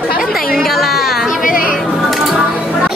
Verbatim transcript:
一定㗎啦！